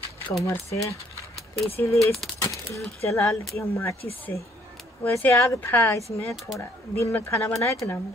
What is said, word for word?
कमर से, तो इसीलिए जला लेती हूँ माचिस से। वैसे आग था इसमें थोड़ा, दिन में खाना बनाए थे ना हम।